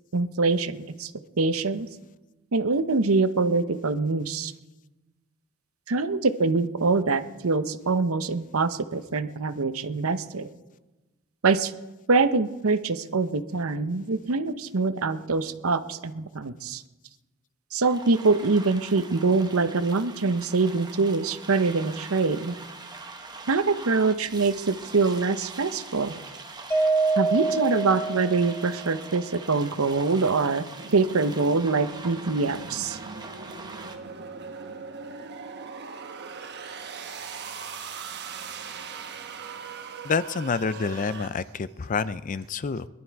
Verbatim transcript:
inflation expectations, and even geopolitical news. Trying to predict all that feels almost impossible for an average investor. By spreading purchase over time, we kind of smooth out those ups and downs. Some people even treat gold like a long-term saving tool rather than a trade. That approach makes it feel less stressful. Have you thought about whether you prefer physical gold or paper gold like E T Fs? That's another dilemma I keep running into.